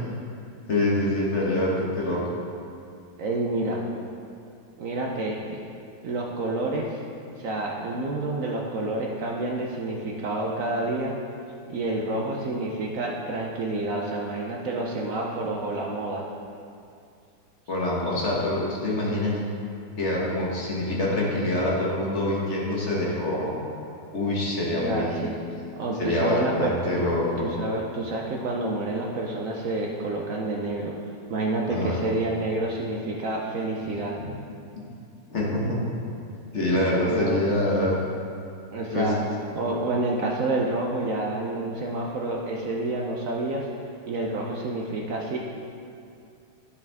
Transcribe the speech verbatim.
Sí, sí, sí, pelear, estoy loco. Eh, mira, mírate este. Los colores, o sea, un mundo donde los colores cambian de significado cada día y el rojo significa tranquilidad. O sea, imagínate los semáforos o la moda. O, la, o sea, pero tú te imaginas que como significa tranquilidad a todo el mundo vistiéndose de rojo. Uy, sería Mira, muy, o tú sería sabes, las per- bastante tú loco. sabes, tú sabes que cuando mueren las personas se colocan de negro. Imagínate que Ajá. ese día negro significa felicidad. Sí, la verdad sería, O sea, pues, o, o en el caso del rojo, ya en un semáforo ese día no sabías y el rojo significa sí,